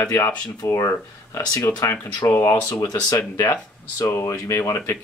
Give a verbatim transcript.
have the option for uh, single time control also with a sudden death. So you may want to pick